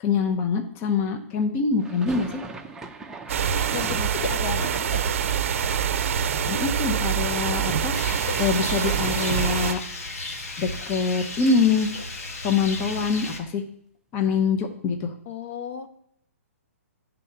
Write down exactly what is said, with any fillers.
kenyang banget sama camping. Mau camping gak sih? Camping itu di area nah, itu di area apa? Eh, bisa di area deket ini pemantauan apa sih? Panenjo gitu. Oh.